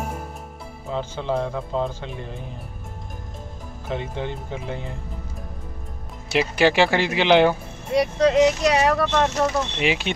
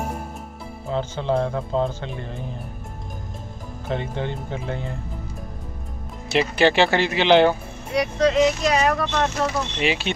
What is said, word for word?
Parcel आया था, parcel ले आई हैं, खरीदारी भी कर ली है। क्या क्या क्या खरीद के लाए हो? एक तो एक ही आया होगा पार्सल, तो एक ही